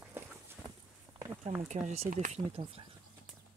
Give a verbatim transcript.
Attends mon cœur, j'essaie de filmer ton frère.